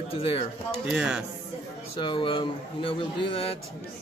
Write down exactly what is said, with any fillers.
to there. Yeah. So um, you know, we'll do that.